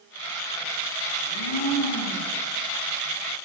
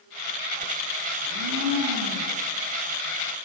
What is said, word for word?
(no speech)